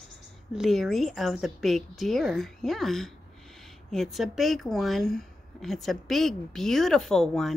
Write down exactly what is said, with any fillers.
Leery of the big deer. Yeah, it's a big one. It's a big, beautiful one.